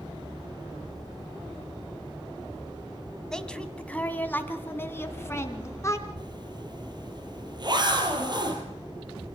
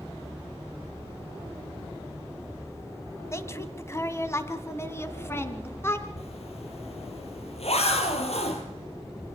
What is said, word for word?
They treat the courier like a familiar friend. Like...